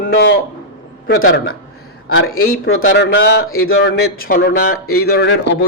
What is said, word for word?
প্রতারণা। আর এই প্রতারণা, এই ধরনের ছলনা, এই ধরনের অবৈধ